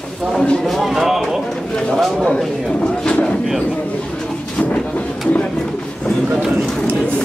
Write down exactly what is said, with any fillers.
Bravo. Bravo.